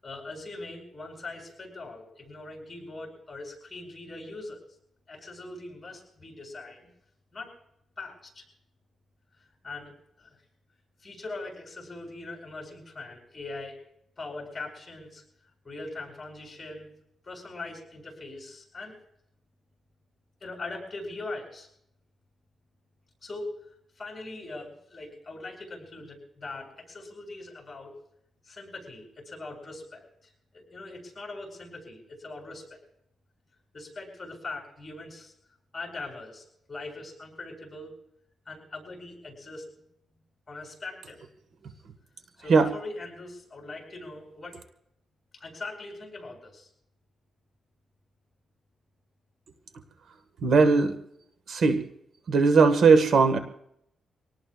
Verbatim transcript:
uh, assuming one size fits all, ignoring keyboard or screen reader users. Accessibility must be designed, not patched. And future of accessibility, you know, emerging trend, A I-powered captions, real-time transition, personalized interface, and you know adaptive U Is. So finally, uh, like I would like to conclude that that accessibility is about sympathy. It's about respect. You know, it's not about sympathy. It's about respect. Respect for the fact humans are diverse, life is unpredictable, and ability exists on a spectrum. So Yeah. before we end this, I would like to know what exactly you think about this. Well, see, there is also a strong